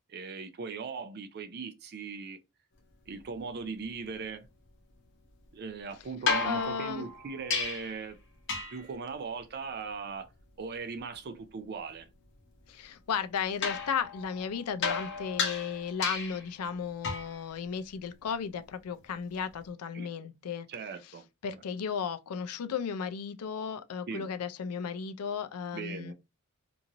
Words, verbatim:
eh, i tuoi hobby, i tuoi vizi, il tuo modo di vivere, eh, appunto non potendo uscire più come una volta, o è rimasto tutto uguale? Guarda, in realtà la mia vita durante l'anno, diciamo i mesi del Covid, è proprio cambiata totalmente, Certo, perché eh, io ho conosciuto mio marito, uhm, quello sì, che adesso è mio marito, uhm, bene,